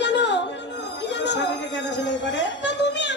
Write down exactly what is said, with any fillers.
জানো? স্বামীকে কেন আসলে করে? তা তুমি